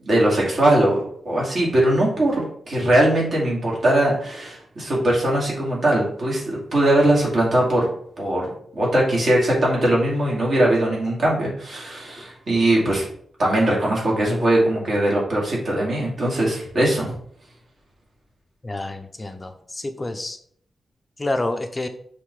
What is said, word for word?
de lo sexual o, o así, pero no porque realmente me importara su persona así como tal. Pues, pude haberla suplantado por, por otra que hiciera exactamente lo mismo y no hubiera habido ningún cambio. Y pues también reconozco que eso fue como que de lo peorcito de mí. Entonces, eso. Ya entiendo. Sí, pues, claro, es que